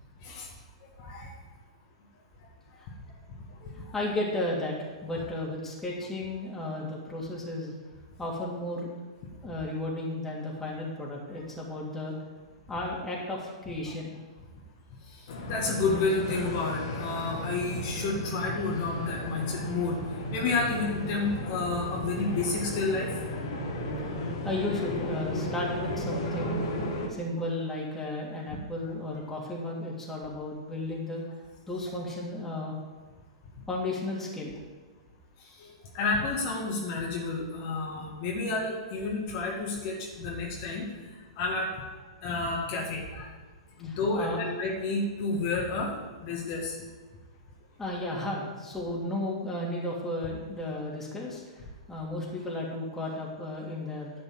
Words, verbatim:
I get uh, that, but uh, with sketching, uh, the process is often more uh, rewarding than the final product. It's about the art, act of creation. That's a good way to think about it. Uh, I should try to adopt that mindset more. Maybe I'll even attempt uh, a very basic still life. Uh, you should uh, start with something simple like uh, an apple or a coffee mug. It's all about building the those function uh, foundational skill. An apple sounds manageable. Uh, maybe I'll even try to sketch the next time I'm at uh, cafe. Though I, I Uh, might need to wear a disguise. uh, yeah, huh. So no uh, need of uh, the discuss. Uh, most people are too caught up uh, in their